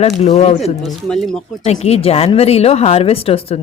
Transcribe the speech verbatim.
Glow అవుతుంది. నాకు జనవరిలో హార్వెస్ట్ వస్తుంది.